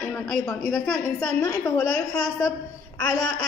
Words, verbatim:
دائما أيضا إذا كان إنسان نائم فهو لا يحاسب على